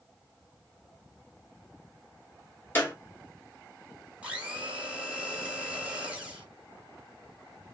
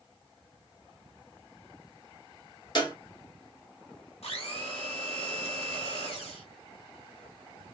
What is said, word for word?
(no speech)